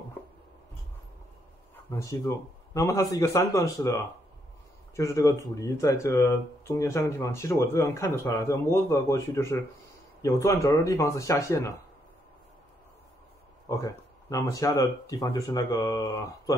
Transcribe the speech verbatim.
那吸住，那么它是一个三段式的啊，就是这个阻尼在这中间三个地方，其实我这样看得出来了，这个摸得过去就是有转轴的地方是下线了。OK， 那么其他的地方就是那个转。